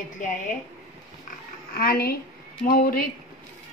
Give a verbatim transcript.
घेतले आहे आणि मोहरी